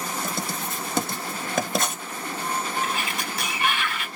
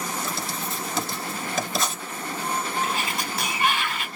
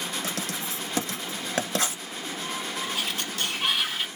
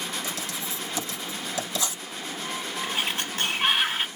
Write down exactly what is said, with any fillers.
(no speech)